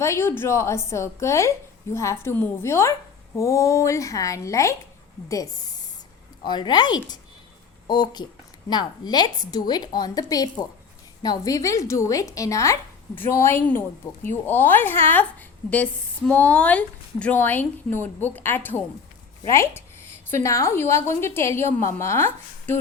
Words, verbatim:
When you draw a circle, you have to move your whole hand like this. Alright? Okay. Now, let's do it on the paper. Now, we will do it in our drawing notebook. You all have this small drawing notebook at home, right? So, now you are going to tell your mama to